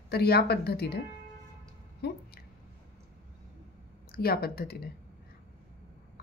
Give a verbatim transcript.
तर या पद्धतीने या पद्धतीने